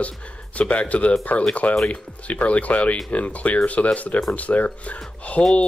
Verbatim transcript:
So back to the partly cloudy. See, partly cloudy and clear, so that's the difference there. Whole